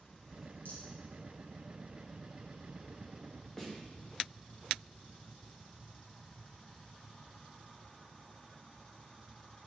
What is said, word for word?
(no speech)